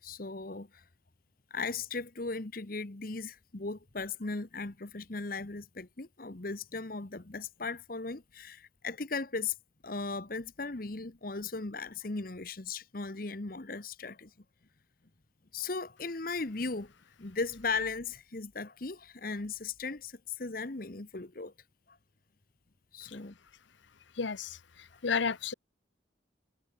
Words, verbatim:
So I strive to integrate these both personal and professional life, respecting of wisdom of the best part following ethical pres- uh, principle while also embarrassing innovations, technology, and modern strategy. So, in my view, this balance is the key and sustained success and meaningful growth. So, Yes, you are absolutely